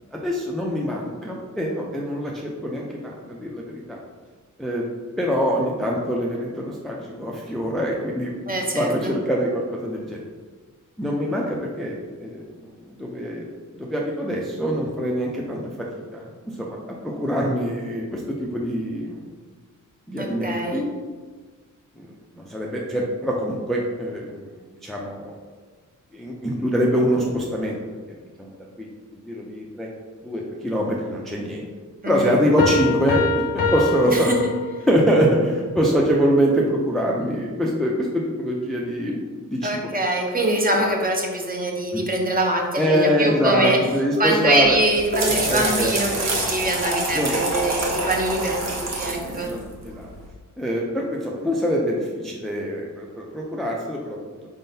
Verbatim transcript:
Adesso non mi manca e no e non la cerco neanche tanto a dir la verità. Ehm, però ogni tanto l'elemento nostalgico affiora e quindi Eh vado a certo. cercare qualcosa del genere. Non mi manca perché, ehm, dove dove abito adesso non farei neanche tanta fatica, insomma, a procurarmi questo tipo di di alimenti. Okay. Mhmm, non sarebbe cioè però comunque, ehm, diciamo in includerebbe uno spostamento, perché diciamo da qui un giro di tre due tre chilometri non c'è niente. Però se Mh-mh. arrivo a cinque posso posso agevolmente procurarmi questo questo tipologia di di cibo. Okay, quindi diciamo che però c'è bisogno di di prendere la macchina, meglio Eh, più come esatto, devi quando spostare. eri quando eri bambino come dicevi andavi te a prendere i panini per tutti, ecco. Esatto, esatto. Ehm, per cui insomma non sarebbe difficile pro pro procurarselo, però appunto